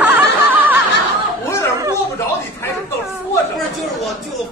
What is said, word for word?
我有点摸不着你台上都说什么。不是，就是我就。